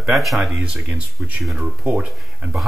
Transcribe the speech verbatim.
batch I Ds against which you're going to report, and behind